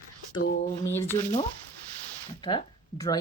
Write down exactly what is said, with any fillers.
তো মেয়ের জন্য একটা ড্রয়িং